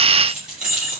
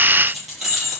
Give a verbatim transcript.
(no speech)